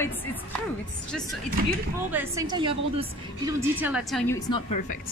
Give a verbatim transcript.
It's, it's true, it's just, it's beautiful, but at the same time you have all those little details that tell you it's not perfect.